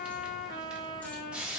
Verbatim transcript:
(no speech)